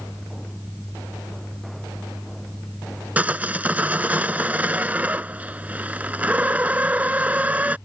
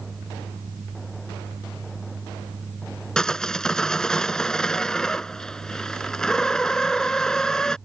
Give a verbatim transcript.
(no speech)